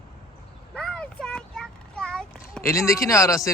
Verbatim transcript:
Elindeki ne Aras?